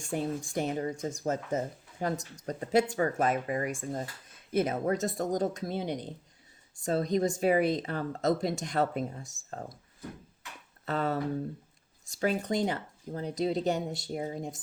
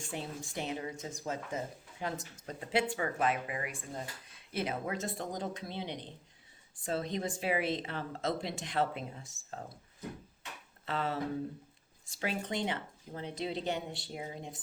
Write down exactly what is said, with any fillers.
same standards as what the what the Pittsburgh libraries and the, you know, we're just a little community. So he was very um, open to helping us. So um, spring cleanup, you want to do it again this year? And if